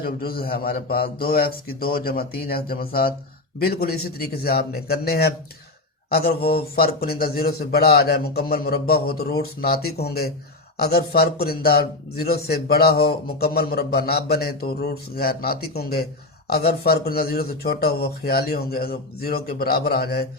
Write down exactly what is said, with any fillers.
जो जुज़ है हमारे पास दो एक्स की दो जमा तीन एक्स जमा सात, बिल्कुल इसी तरीके से आपने करने हैं। अगर वो फ़र्क कुनिंदा ज़ीरो से बड़ा आ जाए, मुकम्मल मुरब्बा हो तो रूट्स नातिक होंगे। अगर फ़र्क कुनिंदा ज़ीरो से बड़ा हो, मुकम्मल मुरब्बा ना बने तो रूट्स गैर नातिक होंगे। अगर फ़र्क कुनिंदा ज़ीरो से छोटा हो वो ख्याली होंगे। अगर ज़ीरो के बराबर आ जाए